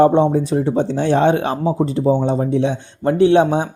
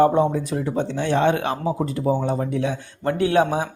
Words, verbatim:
problem அப்படின்னு சொல்லிட்டு பார்த்தீங்கன்னா யார் அம்மா கூட்டிகிட்டு போவாங்களா வண்டியில் வண்டி இல்லாமல்